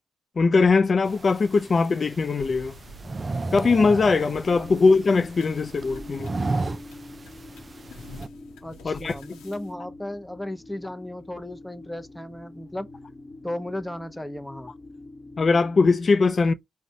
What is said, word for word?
उनका रहन सहन आपको काफ़ी कुछ वहाँ पे देखने को मिलेगा। काफ़ी मज़ा आएगा, मतलब आपको होलसम एक्सपीरियंस इससे बोलती हूँ। और अच्छा, मतलब वहाँ पे अगर हिस्ट्री जाननी हो थोड़ी, उसमें इंटरेस्ट है मैं मतलब, तो मुझे जाना चाहिए वहाँ। अगर आपको हिस्ट्री पसंद